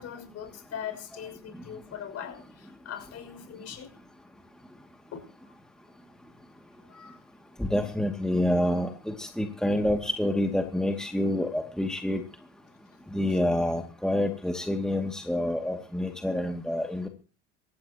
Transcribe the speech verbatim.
Those books that stays with you for a while after you finish it? Definitely, uh, it's the kind of story that makes you appreciate the uh, quiet resilience uh, of nature and uh,